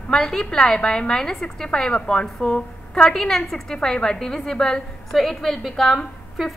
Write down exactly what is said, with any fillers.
multiply by minus sixty-five upon four. thirteen and sixty-five are divisible, so it will become